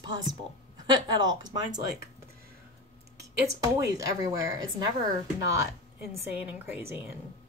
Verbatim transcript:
possible at all, because mine's like, it's always everywhere. It's never not insane and crazy and